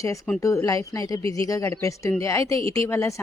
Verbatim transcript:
చేసుకుంటూ లైఫ్ని అయితే బిజీగా గడిపేస్తుంది. అయితే ఇటీవల